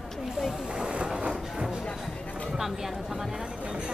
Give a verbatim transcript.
Cambiar nuestra manera de pensar.